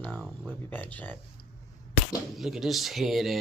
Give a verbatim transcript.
No, we'll be back, Jack. Look at this head ass.